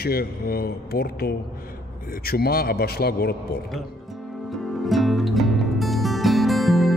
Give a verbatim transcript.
порту чума обошла город Порт.